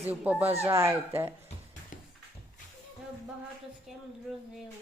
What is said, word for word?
побажаєте. Щоб багато з ким дружив.